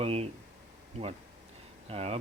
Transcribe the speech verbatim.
เบิ่งหมดอ่า